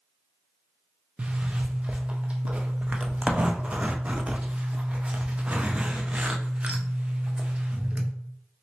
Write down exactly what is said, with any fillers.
(no speech)